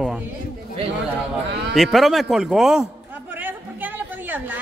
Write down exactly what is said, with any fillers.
Y pero me colgó. Ah, por eso, ¿por qué no le podía hablar?